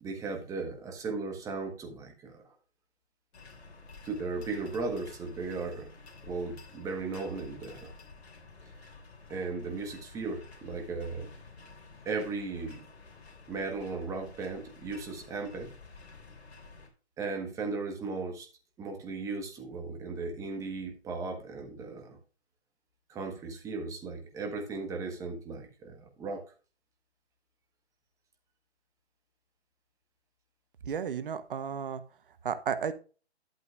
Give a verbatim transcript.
they have the a similar sound to like uh, to their bigger brothers that they are well very known in the in the music sphere. Like uh, every metal or rock band uses Amped, and Fender is most mostly used well in the indie, pop, and uh, country spheres, like everything that isn't like uh, rock. Yeah, you know, uh, I, I I